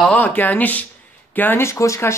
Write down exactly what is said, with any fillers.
Aa gelmiş. Gelmiş koş kaç.